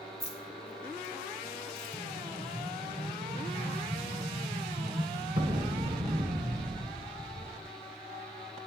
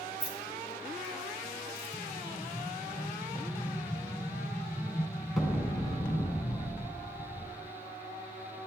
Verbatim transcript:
(no speech)